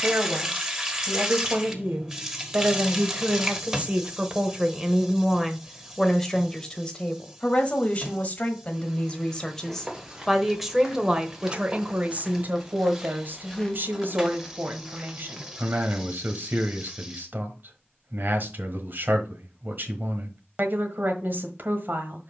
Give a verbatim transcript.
fairer to every point of view, better than he could have conceived, for poultry and even wine were no strangers to his table. Her resolution was strengthened in these researches by the extreme delight which her inquiries seemed to afford those to whom she resorted for information. Her manner was so serious that he stopped, and asked her a little sharply what she wanted. Regular correctness of profile